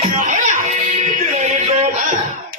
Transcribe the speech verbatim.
(no speech)